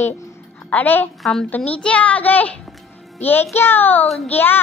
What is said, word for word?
अरे हम तो नीचे आ गए, ये क्या हो गया?